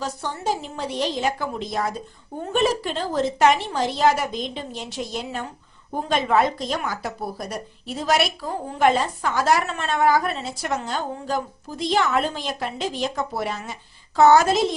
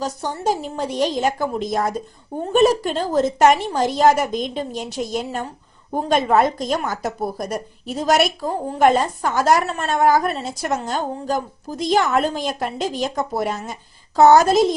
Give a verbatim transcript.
சொந்த நிம்மதியை இழக்க முடியாது. உங்களுக்குன்னு ஒரு தனி மரியாதை வேண்டும் என்ற எண்ணம் உங்கள் வாழ்க்கையை மாத்த போகுது. இதுவரைக்கும் உங்களை சாதாரணமானவராக நினைச்சவங்க உங்க புதிய ஆளுமையை கண்டு வியக்க போறாங்க. காதலில்